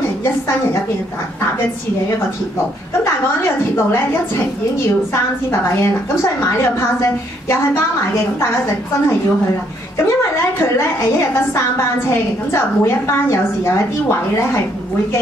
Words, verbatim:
一生人入邊搭搭一次嘅一個鐵路，咁但係講緊呢個鐵路咧，一程已經要三千八百 yen 啦，咁所以買呢個 pass 咧又係包埋嘅，咁大家就真係要去啦。咁因為咧佢咧誒一日得三班車嘅，咁就每一班有時有一啲位咧係唔會經。